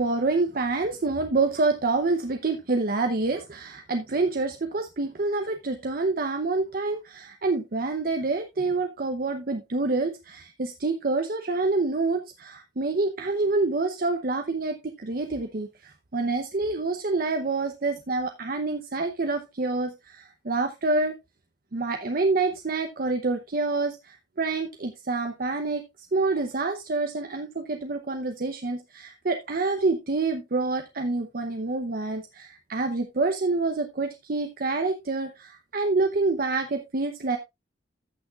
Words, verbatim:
Borrowing pants, notebooks, or towels became hilarious adventures because people never returned them on time, and when they did, they were covered with doodles, stickers, or random notes, making everyone burst out laughing at the creativity. Honestly, hostel life was this never ending cycle of chaos, laughter, my midnight snack, corridor chaos, prank, exam panic, small disasters, and unforgettable conversations where every day brought a new funny movements. Every person was a quirky character, and looking back, it feels like